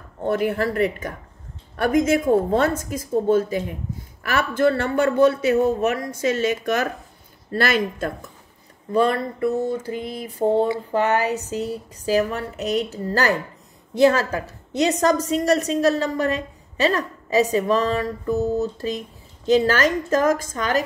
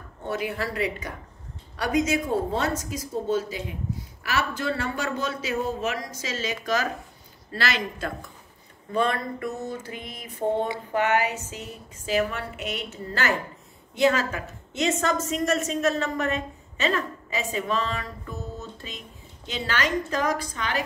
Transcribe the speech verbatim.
और ये हंड्रेड का। अभी देखो वंस किसको बोलते हैं, आप जो नंबर बोलते हो वन से लेकर नाइन तक, one two three four five six seven eight nine, यहाँ तक, ये सब सिंगल सिंगल नंबर है है ना। ऐसे वन टू थ्री, ये नाइन तक सारे